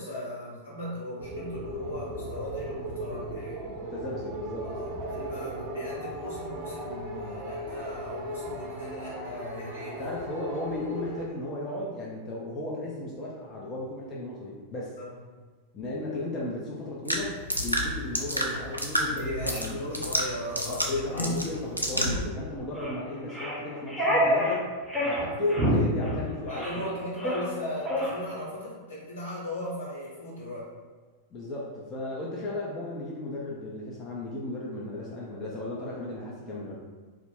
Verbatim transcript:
بُص يا محمد، هو مشكلته إن هو مستواه دايمًا محترم يعني. متذبذب بالضبط. آه، بتبقى بيقدّم موسم وموسم لأ، أو موسم والتاني لأ، يعني أنت عارف هو هو بيكون محتاج إن هو يقعد، يعني أنت وهو في عز مستواه تقعّده، هو بيكون محتاج النقطة دي بس. بالضبط. لإنك اللي أنت لمّا بتسيبه فترة طويلة بيبتدي إن هو مش عارف إيه ويبدأ يطلع بيبقاش النور شوية آه، آه، بيطلع عنده يطلع في الفورمة، فأنت مجرد ما إيه ريّحته كده خمس سنين تلاتة قعّدته هيرجع تاني في وبعدين هو كده، كده لسه داخلين على فترة تجديد عقد أهو، فهيفوت دلوقتي. بالضبط. فأنت إيه رأيك بقى نجيب مدرب لكأس العالم، نجيب مدرب من مدرسة أنهي مدرسة، والّا أنت رأيك عماد النحاس يكمّل؟